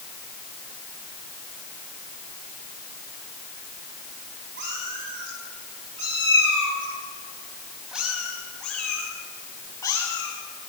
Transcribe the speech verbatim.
(no speech)